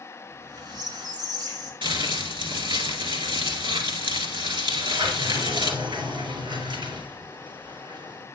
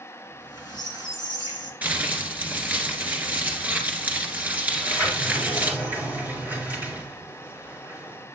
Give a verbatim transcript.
(no speech)